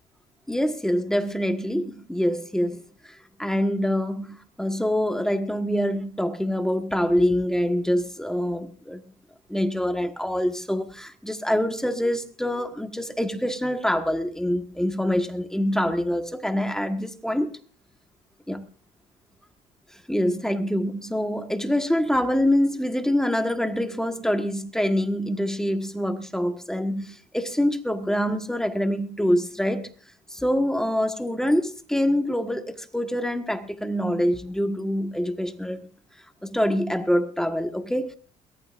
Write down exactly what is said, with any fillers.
Yes, yes, definitely. Yes, yes. And uh, uh, so right now we are talking about traveling and just uh, nature, and also just I would suggest uh, just educational travel in information in traveling also. Can I add this point? Yeah. Yes, thank you. So, educational travel means visiting another country for studies, training, internships, workshops, and exchange programs or academic tours, right? So, uh, students gain global exposure and practical knowledge due to educational study abroad travel. Okay,